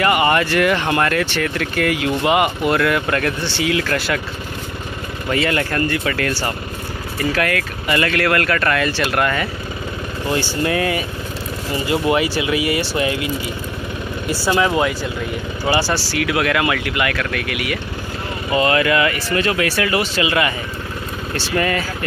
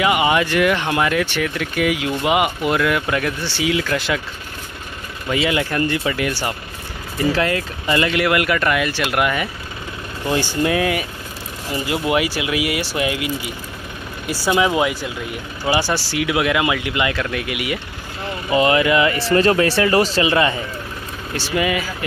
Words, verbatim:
आज हमारे क्षेत्र के युवा और प्रगतिशील कृषक भैया लखन जी पटेल साहब, इनका एक अलग लेवल का ट्रायल चल रहा है। तो इसमें जो बुआई चल रही है ये सोयाबीन की इस समय बुआई चल रही है, थोड़ा सा सीड वगैरह मल्टीप्लाई करने के लिए। और इसमें जो बेसल डोज चल रहा है इसमें